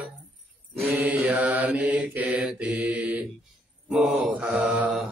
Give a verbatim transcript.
นิยานิเคติโมฆะ